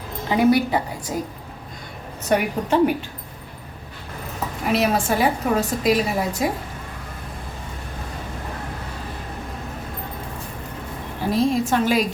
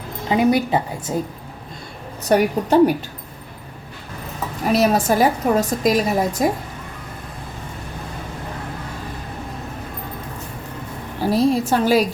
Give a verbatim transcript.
आणि मीठ टाकायचं, एक चवीपुरतं मीठ. आणि या मसाल्यात थोडंसं तेल घालायचं आणि हे चांगलं एक